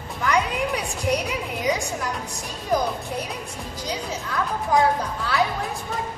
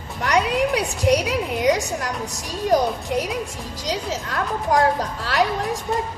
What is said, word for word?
My name is Caden Harris, and I'm the C E O of Caden Teaches, and I'm a part of the I Learn Sport